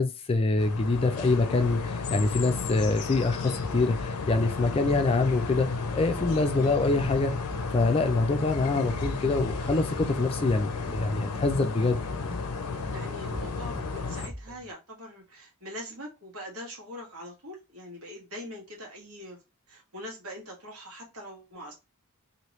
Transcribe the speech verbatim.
ناس جديدة في أي مكان، يعني في ناس في أشخاص كتير يعني في مكان يعني عام وكده، آآ في مناسبة بقى أو أي حاجة، فلأ الموضوع بقى معاه على طول كده وخلّى ثقتي في نفسي يعني يعني اتهزّت بجد. يعني الموضوع من ساعتها يعتبر ملازمك وبقى ده شعورك على طول؟ يعني بقيت دايمًا كده أي ف مناسبة أنت تروحها حتى لو مع